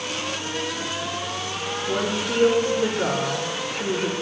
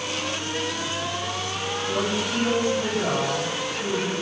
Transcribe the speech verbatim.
For details below,